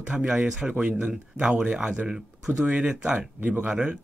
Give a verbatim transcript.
메소포타미아에 살고 있는 나홀의 아들 푸두엘의 딸 리브가를